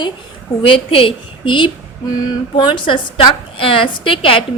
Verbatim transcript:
हुए थे. He um, points a stuck uh, stick at me.